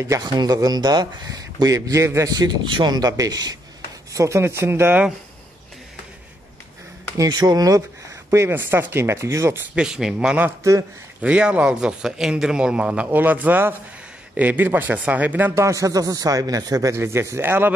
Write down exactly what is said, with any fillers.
yaxınlığında bu ev yerləşir. iki onda beş sotun içində inşa olunub. Bu evin start qiyməti yüz otuz beş min manatdır. Real alacaqsa endirim olmağına olacaq. E, birbaşa sahibinə danışacaqsınız, sahibinə söhbət edəcəksiniz. Əlavə